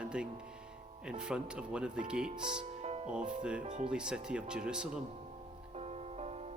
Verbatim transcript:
standing in front of one of the gates of the holy city of Jerusalem.